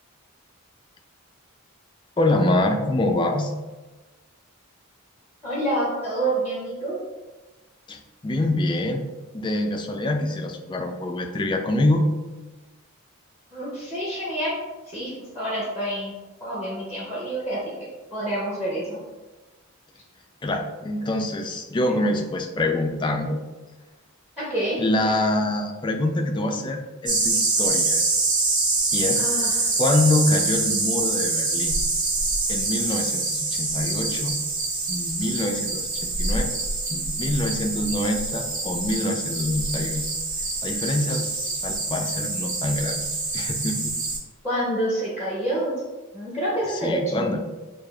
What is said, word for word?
Hola Mar, ¿cómo vas? Hola, ¿todo bien? ¿Y tú? Bien, bien. De casualidad quisieras jugar un juego de trivia conmigo. Mm, sí, genial. Sí, justo ahora estoy como que en mi tiempo libre, así que podríamos ver eso. Claro, entonces yo comienzo pues preguntando. Ok. La pregunta que te voy a hacer es de historia y es, Ah, ¿cuándo cayó el muro de Berlín? ¿En mil novecientos ochenta y ocho, mil novecientos ochenta y nueve, mil novecientos noventa o mil novecientos noventa y uno? La diferencia es al parecer no tan grande. ¿cuándo se cayó? Mm, Creo que es en el Sí, ochenta, ¿cuándo?